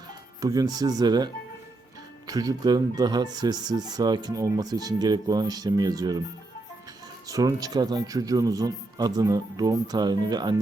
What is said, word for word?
Bugün sizlere çocukların daha sessiz, sakin olması için gerekli olan işlemi yazıyorum. Sorun çıkartan çocuğunuzun adını, doğum tarihini ve anne